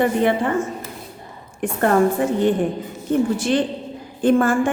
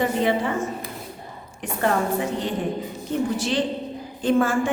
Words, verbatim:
दिया था। इसका आंसर ये है कि मुझे ईमानदारी